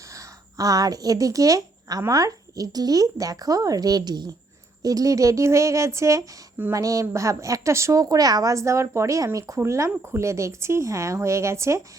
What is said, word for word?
আর এদিকে আমার ইডলি দেখো রেডি। ইডলি রেডি হয়ে গেছে, মানে ভাব একটা শো করে আওয়াজ দেওয়ার পরে আমি খুললাম, খুলে দেখছি হ্যাঁ হয়ে গেছে।